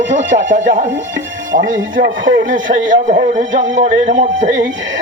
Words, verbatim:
চাচা যান, আমি যখন সেই অঘোর জঙ্গলের মধ্যে